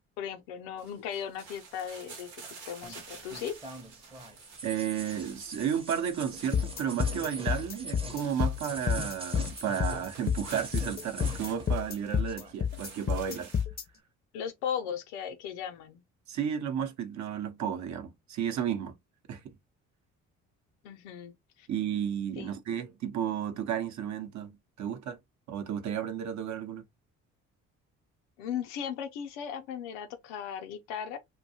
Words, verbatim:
Por ejemplo, no, nunca he ido a una fiesta de, de ese tipo de música. ¿Tú sí? Eh, hay un par de conciertos, pero más que bailarle, es como más para, para empujarse y saltar, es como para liberar la energía, más que para bailar. Los pogos que, que llaman. Sí, los mosh pit, los, los pogos, digamos. Sí, eso mismo. Ujú, Y no sí. sé, tipo tocar instrumentos, ¿te gusta? ¿O te gustaría aprender a tocar alguno? Mm, Siempre quise aprender a tocar guitarra,